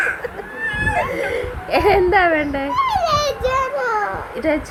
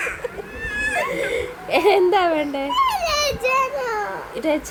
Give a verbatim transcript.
എന്താ വേണ്ടേ?